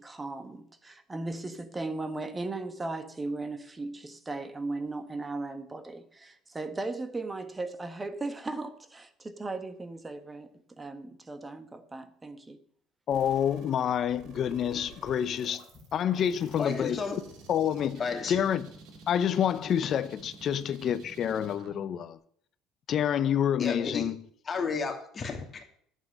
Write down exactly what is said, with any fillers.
calmed. And this is the thing, when we're in anxiety, we're in a future state and we're not in our own body. So those would be my tips. I hope they've helped to tidy things over um, till Darren got back. Thank you. Oh my goodness gracious. I'm Jason from the Base. Follow me. Darren, I just want two seconds just to give Sharon a little love. Darren, you were amazing. Yeah, hurry up.